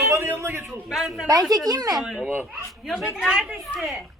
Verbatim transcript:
Babanın yanına geç oğlum. Ben, ben çekeyim mi? Tamam. Yamek neredesin?